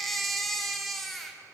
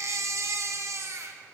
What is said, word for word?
(no speech)